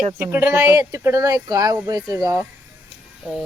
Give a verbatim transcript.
तिकडं नाही तिकडं नाही काय उभायचं गाव